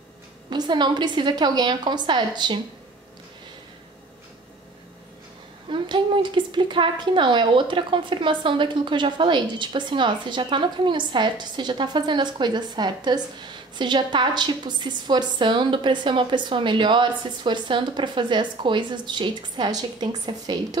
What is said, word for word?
Você não precisa que alguém a conserte. Não tem muito o que explicar aqui não, é outra confirmação daquilo que eu já falei, de tipo assim, ó, você já tá no caminho certo, você já tá fazendo as coisas certas, você já tá, tipo, se esforçando pra ser uma pessoa melhor, se esforçando pra fazer as coisas do jeito que você acha que tem que ser feito.